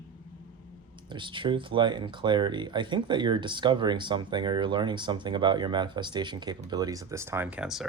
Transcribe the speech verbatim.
There's truth, light, and clarity. I think that you're discovering something or you're learning something about your manifestation capabilities at this time, Cancer.